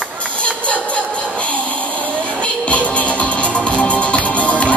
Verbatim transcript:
(no speech)